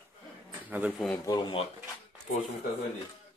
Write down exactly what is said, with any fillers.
Nada como pôr uma. Poxa, um caso ali.